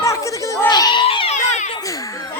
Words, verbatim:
Dah, kita kita.